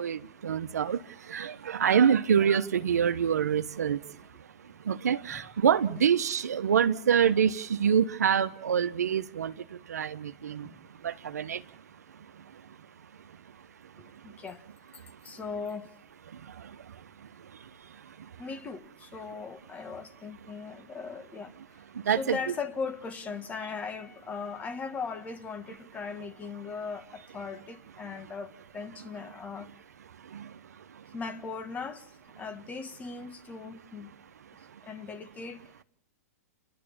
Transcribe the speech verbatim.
it turns out. I am curious to hear your results. Okay, what dish? What's a dish you have always wanted to try making but haven't it? Yeah. So me too. So I was thinking, and uh, yeah. So That's a that's good. a good question. So I I, uh, I have always wanted to try making uh, authentic and uh, French ma- uh, macarons. Uh, they seems to and delicate